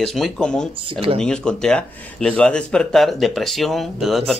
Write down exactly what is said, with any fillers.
Es muy común sí, en claro. los niños con T E A, les va a despertar depresión, les va a despertar